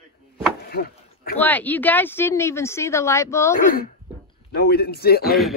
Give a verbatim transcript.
What, you guys didn't even see the light bulb? No, we didn't see it either.